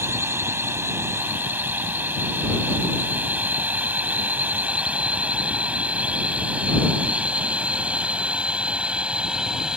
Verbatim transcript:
(no speech)